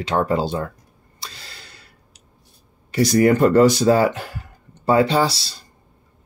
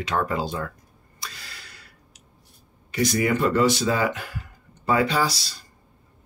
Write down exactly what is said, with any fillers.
guitar pedals are. Okay, so the input goes to that bypass.